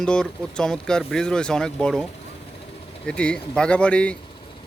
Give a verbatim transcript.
সুন্দর ও চমৎকার ব্রিজ রয়েছে, অনেক বড়। এটি বাঘাবাড়ি